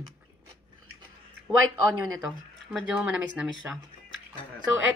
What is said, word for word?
white onion ito. Medyo manamis-namis siya. So,